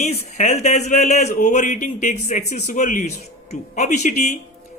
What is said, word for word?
Health as well as overeating takes excess sugar leads to obesity.